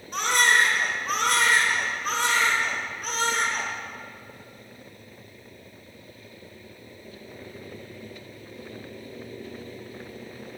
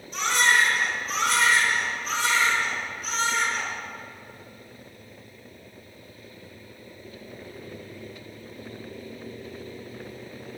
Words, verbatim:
(no speech)